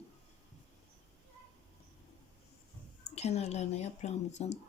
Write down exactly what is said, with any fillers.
Kenarlarına yaprağımızın